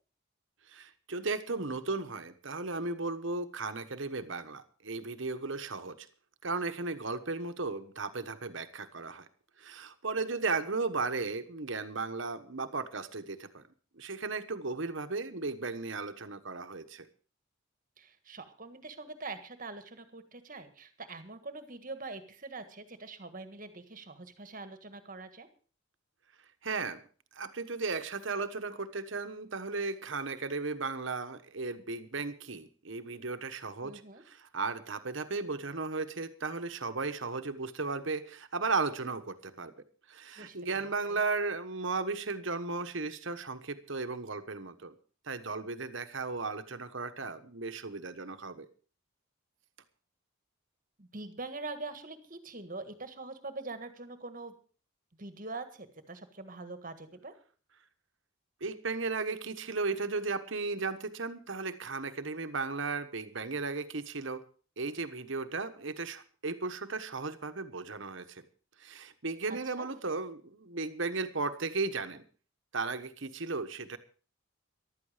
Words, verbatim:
যদি একদম নতুন হয় তাহলে আমি বলবো খান একাডেমি বাংলা। এই ভিডিওগুলো সহজ, কারণ এখানে গল্পের মতো ধাপে ধাপে ব্যাখ্যা করা হয়। পরে যদি আগ্রহ বাড়ে, জ্ঞান বাংলা বা পডকাস্টে দিতে পারেন। সেখানে একটু গভীরভাবে বিগ ব্যাং নিয়ে আলোচনা করা হয়েছে। সহকর্মীদের সঙ্গে তো একসাথে আলোচনা করতে চাই। তো এমন কোনো ভিডিও বা এপিসোড আছে যেটা সবাই মিলে দেখে সহজ ভাষায় আলোচনা করা যায়? হ্যাঁ, আপনি যদি একসাথে আলোচনা করতে চান তাহলে খান একাডেমি বাংলা এর বিগ ব্যাং কি, এই ভিডিওটা সহজ হুম, হুম। আর ধাপে ধাপে বোঝানো হয়েছে, তাহলে সবাই সহজে বুঝতে পারবে, আবার আলোচনাও করতে পারবে। বুঝতে জ্ঞান পেরেছি। বাংলার মহাবিশ্বের জন্ম সিরিজটাও সংক্ষিপ্ত এবং গল্পের মতো, তাই দল বেঁধে দেখা ও আলোচনা করাটা বেশ সুবিধাজনক হবে। বিগ ব্যাং এর আগে আসলে কি ছিল এটা সহজভাবে জানার জন্য কোনো ভিডিও আছে যেটা সবচেয়ে ভালো কাজে দিবে? বিগ ব্যাং এর আগে কি ছিল এটা যদি আপনি জানতে চান, তাহলে খান একাডেমি বাংলার বিগ ব্যাং এর আগে কি ছিল, এই যে ভিডিওটা, এটা স- এই প্রশ্নটা সহজভাবে বোঝানো হয়েছে। বিজ্ঞানীরা আচ্ছা। মূলত বিগ ব্যাং এর পর থেকেই জানেন তার আগে কি ছিল সেটা।